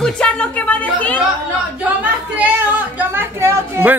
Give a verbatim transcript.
escuchar lo que va a decir. Yo, no, yo más creo, yo más creo que... Bueno.